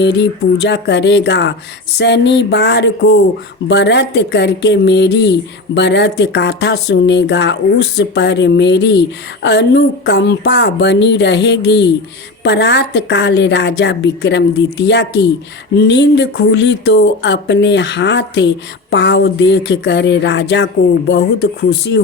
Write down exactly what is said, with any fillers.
मेरी पूजा करेगा। शनिवार को व्रत करके मेरी व्रत कथा सुनेगा, उस पर मेरी अनुकंपा बनी रहेगी। प्रात काल राजा विक्रमादित्य की नींद खुली तो अपने हाथ पाँव देख कर राजा को बहुत खुशी